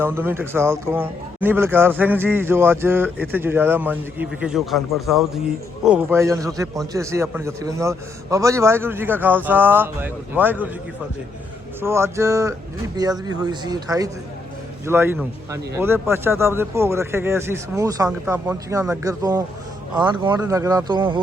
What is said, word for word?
ਦਮਦਮੀ ਟਕਸਾਲ ਤੋਂ ਨੀ ਬਲਕਾਰ ਸਿੰਘ ਜੀ ਜੋ ਅੱਜ ਇੱਥੇ ਜੜਿਆਲਾ ਮੰਜਕੀ ਵਿਖੇ ਜੋ ਅਖੰਡ ਪਾਠ ਸਾਹਿਬ ਦੀ ਭੋਗ ਪਾਏ ਜਾਂਦੇ ਸੀ ਉੱਥੇ ਪਹੁੰਚੇ ਸੀ ਆਪਣੇ ਜਥੇਬੰਦੀ ਨਾਲ। ਬਾਬਾ ਜੀ ਵਾਹਿਗੁਰੂ ਜੀ ਕਾ ਖਾਲਸਾ ਵਾਹਿਗੁਰੂ ਜੀ ਕੀ ਫਤਿਹ। ਸੋ ਅੱਜ ਜਿਹੜੀ ਬੇਅਦਬੀ ਹੋਈ ਸੀ ਅਠਾਈ ਜੁਲਾਈ ਨੂੰ, ਉਹਦੇ ਪਛਾਤਾਪ ਦੇ ਭੋਗ ਰੱਖੇ ਗਏ ਸੀ। ਸਮੂਹ ਸੰਗਤਾਂ ਪਹੁੰਚੀਆਂ ਨਗਰ ਤੋਂ, ਆਂਢ ਗੁਆਂਢ ਨਗਰਾਂ ਤੋਂ।